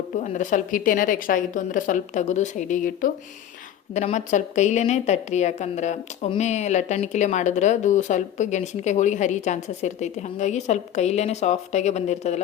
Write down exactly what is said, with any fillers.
ಅಂದರೆ ಸ್ವಲ್ಪ ಹಿಟ್ಟು ಏನಾರು ಎಕ್ಸ್ಟ್ರಾ ಆಗಿತ್ತು ಅಂದರೆ ಸ್ವಲ್ಪ ತೆಗೆದು ಸೈಡಿಗಿಟ್ಟು ಅದನ್ನು ಮತ್ತು ಸ್ವಲ್ಪ ಕೈಲೇ ತಟ್ರಿ. ಯಾಕಂದ್ರೆ ಒಮ್ಮೆ ಲಟ್ಟಣಿಕೆಲೆ ಮಾಡಿದ್ರೆ ಅದು ಸ್ವಲ್ಪ ಗೆಣಸಿನ್ಕಾಯಿ ಹೋಳಿಗೆ ಹರಿ ಚಾನ್ಸಸ್ ಇರ್ತೈತಿ. ಹಾಗಾಗಿ ಸ್ವಲ್ಪ ಕೈಲೇ ಸಾಫ್ಟಾಗೆ ಬಂದಿರ್ತದಲ್ಲ